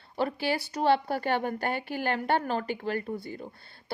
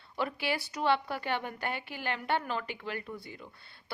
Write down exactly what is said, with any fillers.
और case to आपका क्या बनता है कि lambda naught equal to zero. तो